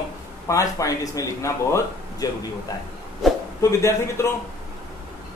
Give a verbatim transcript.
पांच पॉइंट इसमें लिखना बहुत जरूरी होता है। तो विद्यार्थी मित्रों,